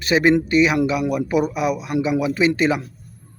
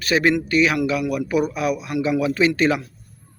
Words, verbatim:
seventy hanggang one hanggang one twenty lang.